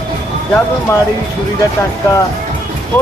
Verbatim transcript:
ਜਦ ਮਾੜੀ ਛੁਰੀ ਦਾ ਟਾਂਕਾ